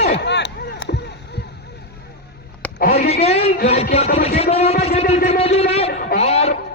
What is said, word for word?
और ये गेंद राजकीय कमर्शियल बाजू है और